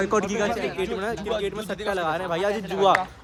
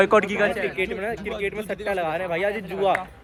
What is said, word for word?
cricket में cricket में सट्टा लगा रहे हैं भाई, आज जुआ